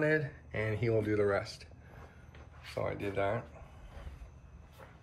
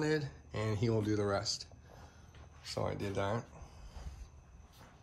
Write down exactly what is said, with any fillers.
and he will do the rest. So I did that.